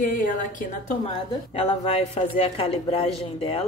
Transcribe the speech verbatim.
ela aqui na tomada, ela vai fazer a calibragem dela.